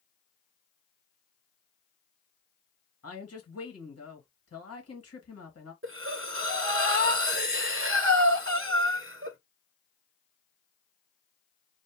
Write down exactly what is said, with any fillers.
I am just waiting, though, till I can trip him up and I'll...